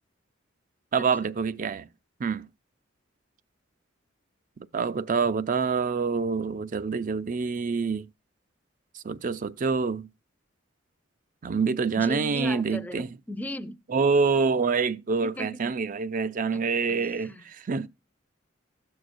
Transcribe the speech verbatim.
अब आप देखो कि क्या है। हम्म। बताओ बताओ बताओ, जल्दी जल्दी। सोचो सोचो। हम भी तो जाने झील की बात कर रहे देखते हैं। हैं झील। ओ माय गॉड, पहचान गए भाई, पहचान गए।